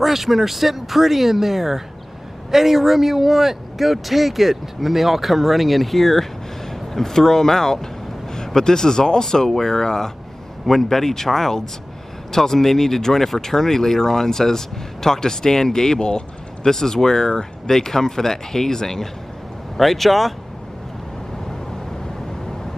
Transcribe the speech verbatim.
Freshmen are sitting pretty in there. Any room you want, go take it. And then they all come running in here and throw them out. But this is also where uh, when Betty Childs tells them they need to join a fraternity later on and says, talk to Stan Gable, this is where they come for that hazing. Right, Jaw?